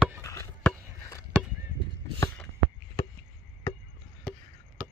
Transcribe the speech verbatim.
(no speech)